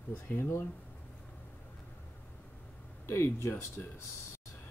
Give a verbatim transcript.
with handling. Day Justice.